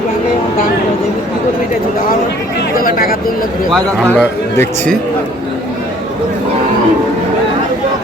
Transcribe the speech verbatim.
আমরা দেখছি